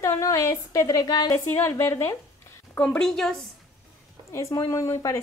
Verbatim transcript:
El tono es pedregal, parecido al verde, con brillos. Es muy, muy, muy parecido.